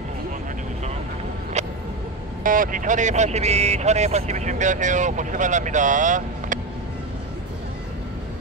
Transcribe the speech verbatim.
어, D 천이백팔십이, 천이백팔십이 준비하세요. 곧 출발합니다.